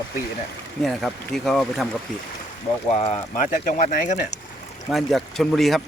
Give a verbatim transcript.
กะปิเนี่ยเนี่ยนะครับที่เขาไปทำกะปิบอกว่ามาจากจังหวัดไหนครับเนี่ยมาจากชลบุรีครับ